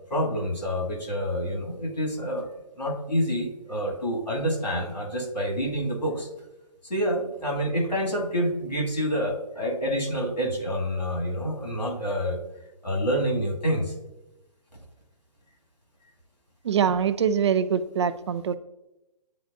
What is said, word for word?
problems uh, which uh, you know it is uh, not easy uh, to understand uh, just by reading the books. So yeah, I mean it kinds of give, gives you the a- additional edge on uh, you know on not uh, uh, learning new things. Yeah, it is very good platform to